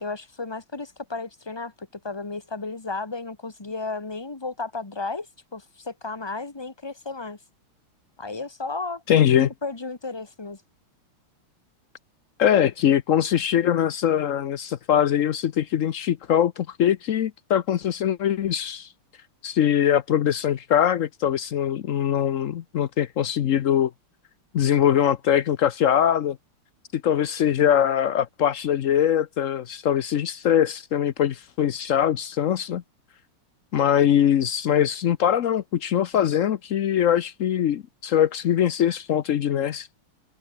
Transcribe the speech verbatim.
Eu acho que foi mais por isso que eu parei de treinar, porque eu tava meio estabilizada e não conseguia nem voltar pra trás, tipo, secar mais, nem crescer mais. Aí eu só Entendi. tipo, perdi o interesse mesmo. É, que quando você chega nessa, nessa fase aí, você tem que identificar o porquê que está acontecendo isso. Se é a progressão de carga, que talvez você não, não, não tenha conseguido desenvolver uma técnica afiada, se talvez seja a, a parte da dieta, se talvez seja estresse, que também pode influenciar o descanso, né? Mas, mas não para não, continua fazendo que eu acho que você vai conseguir vencer esse ponto aí de inércia.